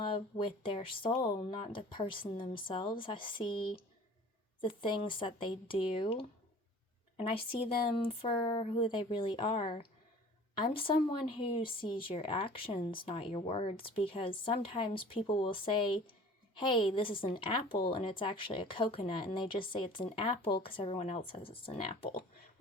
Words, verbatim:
love with their soul, not the person themselves. I see the things that they do, and I see them for who they really are. I'm someone who sees your actions, not your words, because sometimes people will say, hey, this is an apple, and it's actually a coconut, and they just say it's an apple because everyone else says it's an apple.